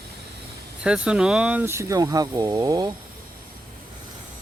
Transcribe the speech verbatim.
새수는 식용하고